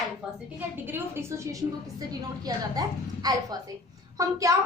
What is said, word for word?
Alpha से, ठीक है। डिग्री ऑफ डिसोसिएशन को किससे डिनोट किया जाता है? अल्फा से। हम क्या